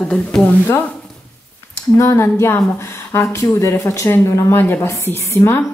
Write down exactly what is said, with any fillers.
del punto. Non andiamo a chiudere facendo una maglia bassissima,